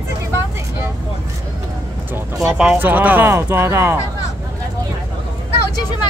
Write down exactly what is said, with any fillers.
自己帮自己编。抓到，抓包，抓到，抓到。那我继续卖。